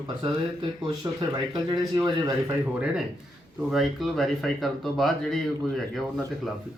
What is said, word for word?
ਫਰਸਾ ਦੇ ਤੇ ਕੁਛ ਉੱਥੇ ਵਾਹੀਕਲ ਜਿਹੜੇ ਸੀ ਉਹ ਅਜੇ ਵੈਰੀਫਾਈ ਹੋ ਰਹੇ ਨੇ। तो वाहीकल वैरीफाई करने तो बाद जी कोई है उन्होंने खिलाफ